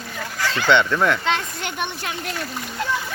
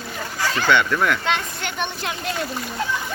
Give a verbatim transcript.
Süper değil mi? Ben size dalacağım demedim mi?